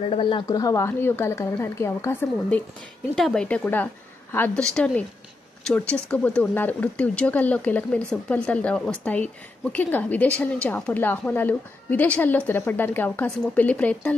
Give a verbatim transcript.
ఉండడం వల్ల గృహ వాహన యోగాలు కలగడానికి అవకాశం ఉంది. ఇంటా బయట కూడా అదృష్టాన్ని చోటు చేసుకోబోతూ ఉన్నారు. వృత్తి ఉద్యోగాల్లో కీలకమైన శుభ ఫలితాలు వస్తాయి. ముఖ్యంగా విదేశాల నుంచి ఆఫర్లు, ఆహ్వానాలు, విదేశాల్లో స్థిరపడడానికి అవకాశము, పెళ్లి ప్రయత్నాలు